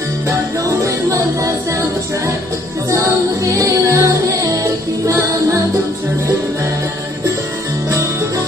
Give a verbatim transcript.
Don't bring my past down the track, 'cause I'm looking ahead to keep my mind from turning back.